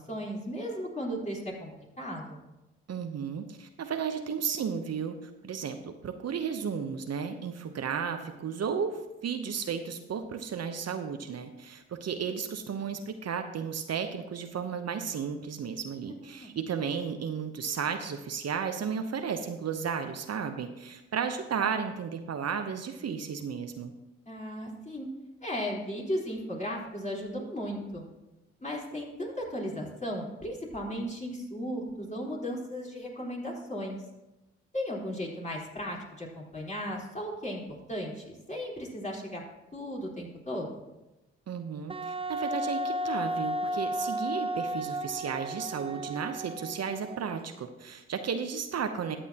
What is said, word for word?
Ações, mesmo quando o texto é complicado? Uhum. Na verdade, tem sim, viu? Por exemplo, procure resumos, né? Infográficos ou vídeos feitos por profissionais de saúde, né? Porque eles costumam explicar termos técnicos de forma mais simples mesmo ali. E também em muitos sites oficiais também oferecem glossários, sabe? Para ajudar a entender palavras difíceis mesmo. Ah, sim. É, vídeos e infográficos ajudam muito. Mas tem tanta atualização, principalmente em surtos ou mudanças de recomendações. Tem algum jeito mais prático de acompanhar só o que é importante, sem precisar chegar tudo o tempo todo? Uhum. Na verdade, é aí que tá, viu? Porque seguir perfis oficiais de saúde nas redes sociais é prático, já que eles destacam, né?